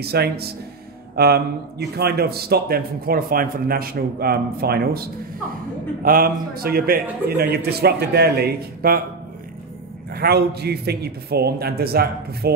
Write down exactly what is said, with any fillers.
Saints, um, you kind of stopped them from qualifying for the national um, finals. Um, so you're a bit, you know, you've disrupted their league. But how do you think you performed, and does that perform